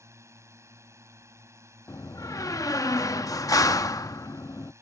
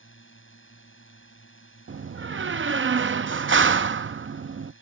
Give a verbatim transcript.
(no speech)